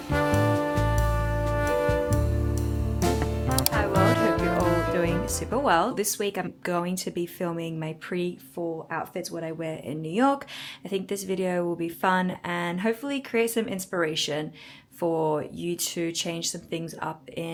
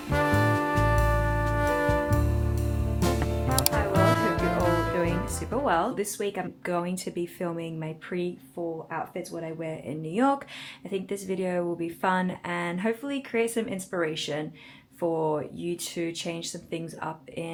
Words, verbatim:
Super well. This week I'm going to be filming my pre-fall outfits, what I wear in New York. I think this video will be fun and hopefully create some inspiration for you to change some things up in